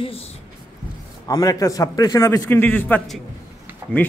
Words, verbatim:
আমরা একটা suppression of skin disease পাচ্ছি।